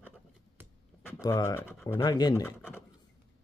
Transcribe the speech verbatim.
but we're not getting it.